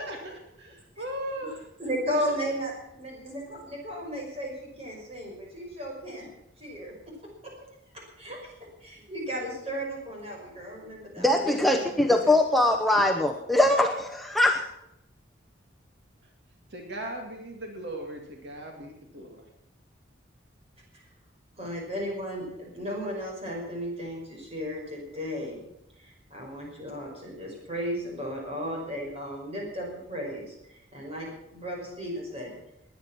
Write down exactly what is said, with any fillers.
Nicole may not, Nicole, Nicole may say she can't sing, but she sure can cheer. You got to stir it up on that one, girl. Remember that. That's because she's a football rival. To God be the glory. To God be the glory. Well, if anyone, if no one else has anything to share today, I want you all to just praise the Lord all day long. Lift up a praise. And like Brother Stephen said,